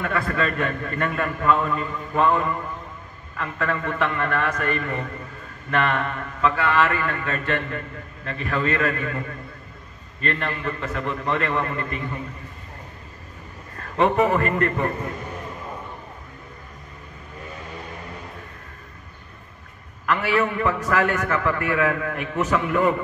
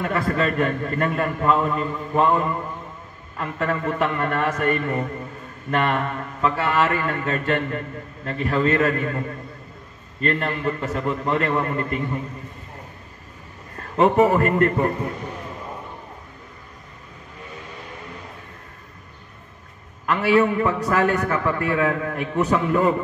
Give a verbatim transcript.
Nakasagar dyan, kinanglan kwaon, kwaon ang tanang butang nga naa sa imo na pag-aari ng guardian nagihawiran imo. Yun ang but pasabot. Mao din wa mo nitingog. Opo o hindi po? Ang iyong pagsali sa kapatiran ay kusang loob